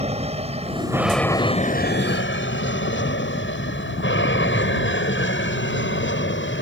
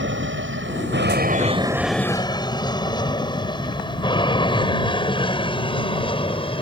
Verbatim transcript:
(no speech)